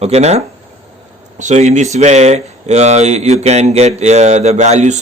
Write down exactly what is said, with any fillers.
ఓకేనా? So in this way uh, you can get uh, the values